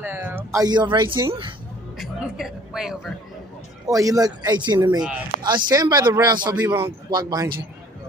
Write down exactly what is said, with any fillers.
Hello. Are you over eighteen? Way over. Well, you look eighteen to me. Uh, stand by the rail so people don't walk behind you.